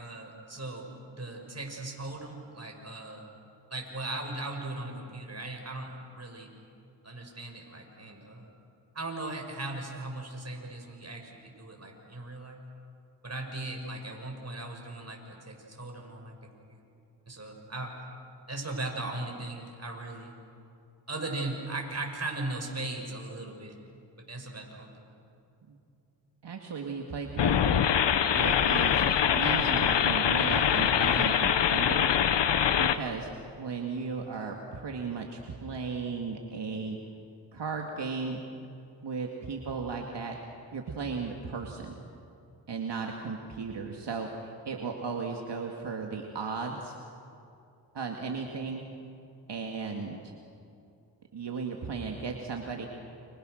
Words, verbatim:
Uh, so the Texas Hold'em, like uh, like well, I would I would do it on the computer. I didn't, I don't really understand it like and uh, I don't know how how this how much the same it is when you actually do it like in real life. But I did like at one point I was doing like the Texas Hold'em on like the computer. So I that's about the only thing I really other than I I kind of know spades a little bit, but that's about the only thing. Actually, when you play poker, it is easier than playing it on the computer because when you are pretty much playing a card game with people like that, you're playing the person and not a computer. So it will always go for the odds on anything, and you when you're playing against somebody,